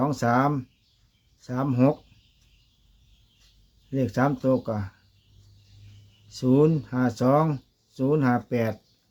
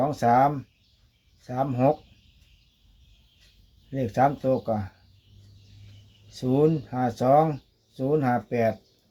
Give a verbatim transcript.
สองสามสามหกเลขสามตัวก็ศูนย์ห้าสองศูนย์ห้าแปด